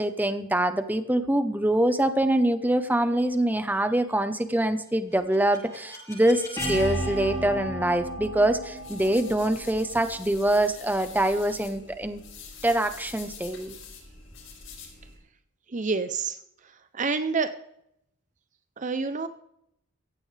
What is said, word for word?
I think that the people who grows up in a nuclear families may have a consequently developed these skills later in life because they don't face such diverse uh, diverse in, interactions daily. Yes. And uh, you know